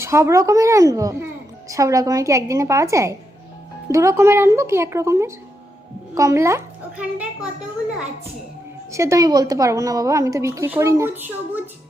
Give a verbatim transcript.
সব রকমের আনবো? সব রকমের কি একদিনে পাওয়া যায়? দু রকমের আনবো কি এক রকমের? কমলা ওখানটায় কতগুলো আছে সে তো আমি বলতে পারবো না বাবা, আমি তো বিক্রি করি না। সবুজ